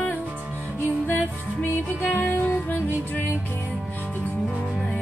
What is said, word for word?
You left me beguiled when we drink in the cool night.